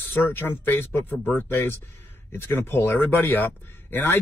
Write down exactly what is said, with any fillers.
search on Facebook for birthdays. It's going to pull everybody up. And I